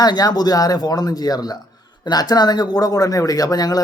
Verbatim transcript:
ഞാൻ പൊതുവെ ആരെയും ഫോണൊന്നും ചെയ്യാറില്ല. പിന്നെ അച്ഛനാണെങ്കിൽ കൂടെ കൂടെ തന്നെ വിളിക്കുക. അപ്പോൾ ഞങ്ങൾ